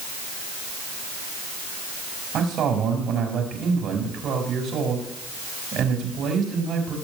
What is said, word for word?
I saw one when I left England at twelve years old, and it's blazed in my